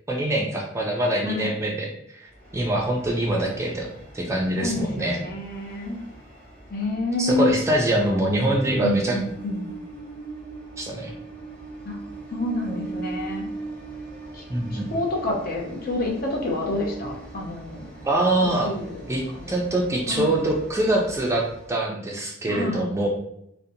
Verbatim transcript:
ここにねんか、まだまだにねんめで、今は本当に今だけって感じですもんね。すごいスタジアムも日本人がめちゃくちゃしたね。そうなんですね。気候とかってちょうど行った時はどうでした？あのああ、行った時ちょうどくがつだったんですけれども、